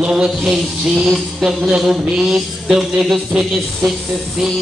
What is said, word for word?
Lowercase G's, them little me's, them niggas picking six and C's.